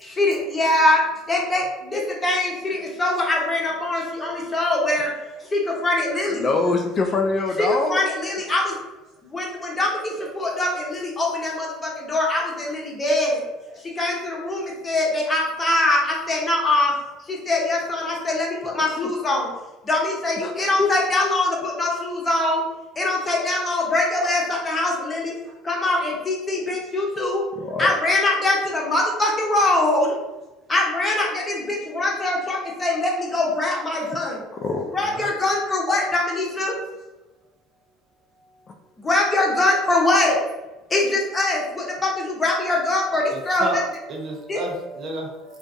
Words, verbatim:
She did, yeah, that, that, this the thing, she didn't show what I ran up on. She only showed where she confronted Lily. No, she confronted your dog? She confronted Lily. I was, when, when Dominisha pulled up and Lily opened that motherfucking door, I was in Lily's bed. She came to the room and said, they outside. I said, nuh-uh. She said, yes, son. I said, let me put my shoes on. Dummy said, you, it don't take that long to put no shoes on. It don't take that long. Break your ass out the house, Lily. Come on, and T T, bitch, you too. Wow. I ran out there to the motherfucking road. I ran out there. This bitch run to her truck and say, let me go grab my gun. Oh. Grab your gun for what, Dominisha? Grab your gun for what? It's just us. What the fuck is you grabbing your gun for? This girl, listen. It's just us, nigga.